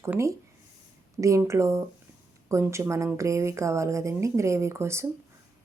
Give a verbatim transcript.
కుని దీంట్లో కొంచెం మనం గ్రేవీ కావాలి కదండి, గ్రేవీ కోసం